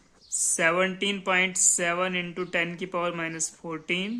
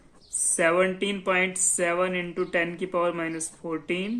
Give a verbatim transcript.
seventeen point seven into ten की power minus fourteen